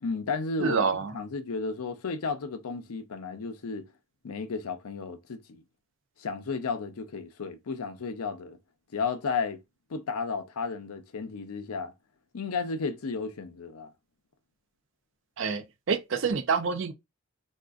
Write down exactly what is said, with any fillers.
嗯，但是我是哦，常是觉得说，睡觉这个东西本来就是每一个小朋友自己想睡觉的就可以睡，不想睡觉的，只要在不打扰他人的前提之下，应该是可以自由选择啦。哎哎，可是你当父亲